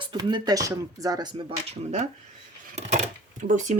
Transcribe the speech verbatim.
не те, що зараз ми бачимо, да? Бо всі